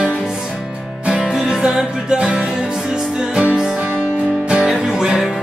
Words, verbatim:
We design productive systems everywhere.